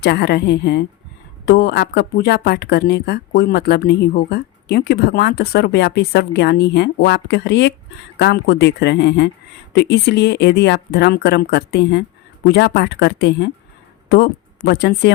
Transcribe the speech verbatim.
चाह रहे हैं तो आपका पूजा पाठ करने का कोई मतलब नहीं होगा, क्योंकि भगवान तो सर्वव्यापी सर्वज्ञानी हैं, वो आपके हर एक काम को देख रहे हैं। तो इसलिए यदि आप धर्म कर्म करते हैं, पूजा पाठ करते हैं, तो वचन से